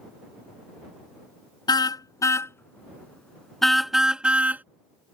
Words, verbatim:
(no speech)